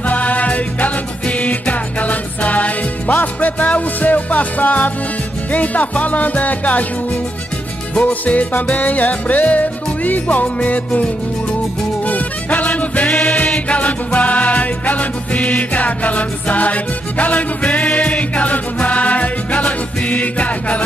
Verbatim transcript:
Vai, calango fica, calango sai. Mas preto é o seu passado, quem tá falando é caju. Você também é preto, igualmente um urubu. Calango vem, calango vai, calango fica, calango sai. Calango vem, calango vai, calango fica, calango